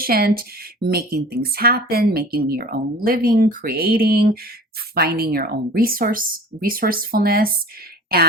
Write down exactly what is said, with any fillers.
efficient, making things happen, making your own living, creating, finding your own resource, resourcefulness.